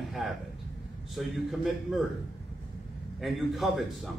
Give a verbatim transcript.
have it. So you commit murder and you covet something.